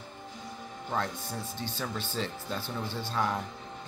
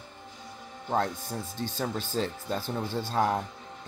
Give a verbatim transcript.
Right, since December sixth. That's when it was this high.